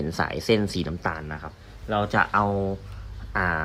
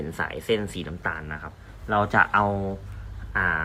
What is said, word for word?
เป็นสายเส้นสีน้ำตาลนะครับเราจะเอาอ่า